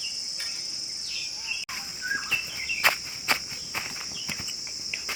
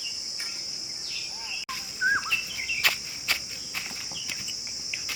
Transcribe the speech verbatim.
(no speech)